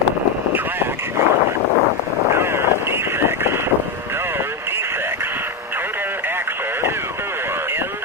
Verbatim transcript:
Track on. No defects. No defects. Total axle two. Four. End